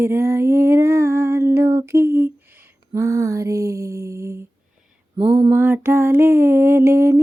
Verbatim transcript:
ఏరాల్లోకి మారే మోమాటాలే లేని